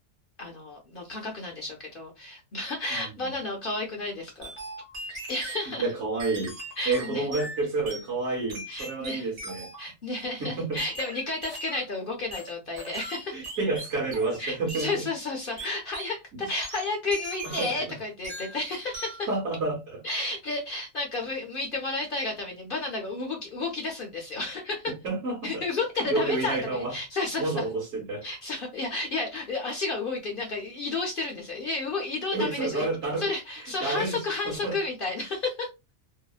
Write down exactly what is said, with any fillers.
あの、の感覚なんでしょうけど、バ、バナナは可愛くないですか？いや、可愛い。えー、子供がやってる姿が可愛い。それはいいですね。ね。でもにかい助けないと動けない状態で。手が疲れるわけ。そうそうそうそう。早くた、早く抜いてとか言って言ってて。で、なんかむ剥いてもらいたいがためにバナナが動き動き出すんですよ。動ったらダメじゃんとか言って。そうそうそう。そう、いやいや足が動いてなんか移動してるんですよ。いや動移動ダメですよ。それそれ反則反則みたいな。